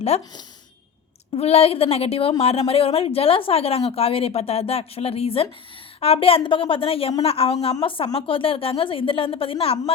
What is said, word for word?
ஃபுல்லாக இருக்கிறத நெகட்டிவாக மாறின மாதிரி ஒரு மாதிரி ஜெலஸ் ஆகுறாங்க காவேரியை பார்த்தா. அதுதான் ஆக்சுவலாக ரீசன். அப்படியே அந்த பக்கம் பார்த்தோன்னா யமுனா அவங்க அம்மா செம்ம கோவத்தில் இருக்காங்க. ஸோ இதில் வந்து பார்த்திங்கன்னா அம்மா